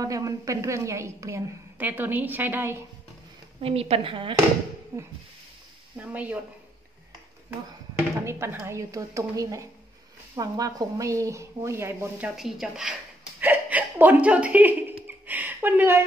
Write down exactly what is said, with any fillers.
เดี๋ยวมันเป็นเรื่องใหญ่อีกเปลี่ยนแต่ตัวนี้ใช้ได้ไม่มีปัญหาน้ำไม่หยดเนาะตอนนี้ปัญหาอยู่ตัวตรงนี้แหละหวังว่าคงไม่โอ้ยใหญ่บนเจ้าที่เจ้าทางบนเจ้าที่มันเหนื่อย